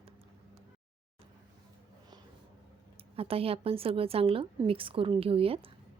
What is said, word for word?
आता हे आपण सगळं चांगलं मिक्स करून घेऊयात.